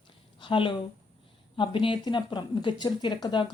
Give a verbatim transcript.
Hello. അഭിനയത്തിനപ്പുറം മികച്ചൊരു തിരക്കഥാ